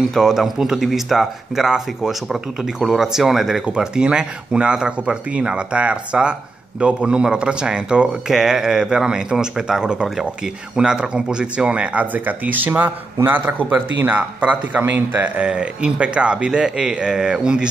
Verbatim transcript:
Da un punto di vista grafico e soprattutto di colorazione delle copertine, un'altra copertina, la terza dopo il numero trecento, che è veramente uno spettacolo per gli occhi. Un'altra composizione azzeccatissima, un'altra copertina praticamente eh, impeccabile e eh, un disegno